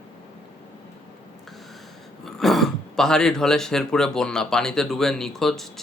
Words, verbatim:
পাহাড়ি ঢলে শেরপুরে বন্যা, পানিতে ডুবে নিখোঁজ